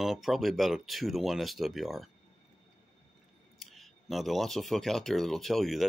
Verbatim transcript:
oh, probably about a two to one S W R. Now, there are lots of folk out there that will tell you that